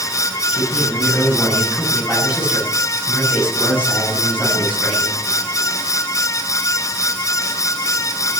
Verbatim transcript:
Tuesday in the early morning, accompanied by her sister, and her face glowed sad and reflected expression.